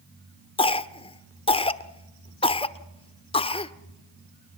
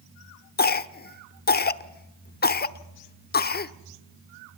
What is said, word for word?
(no speech)